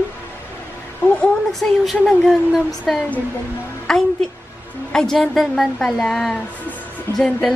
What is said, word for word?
Oo, nagsayaw siya ng Gangnam Style. Gentleman. Ay, hindi. Ay, gentleman pala. Gentleman.